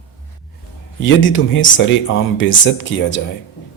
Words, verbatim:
यदि तुम्हें सरेआम बेइज्जत किया जाए